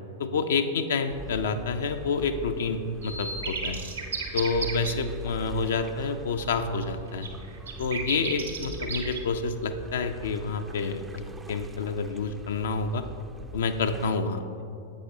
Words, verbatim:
तो वो एक ही टाइम कहलाता है, वो एक रूटीन मतलब होता है। तो वैसे अ, हो जाता है, वो साफ़ हो जाता है। तो ये एक मतलब मुझे प्रोसेस लगता है कि वहाँ पे मतलब केमिकल अगर यूज़ करना होगा, तो मैं करता हूँ वहाँ पे।